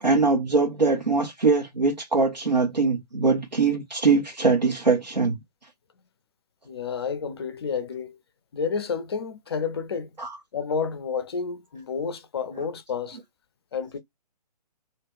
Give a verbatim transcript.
and observe the atmosphere, which costs nothing but gives deep satisfaction. Yeah, I completely agree. There is something therapeutic about watching boats, pa- boats pass and people